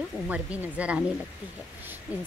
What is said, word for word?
उम्र भी नज़र आने लगती है।